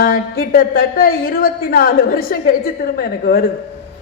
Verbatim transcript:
கிட்டத்தட்ட இருபத்தி நாலு வருஷம் கழிச்சு திரும்ப எனக்கு வருது.